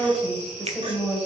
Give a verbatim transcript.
The second one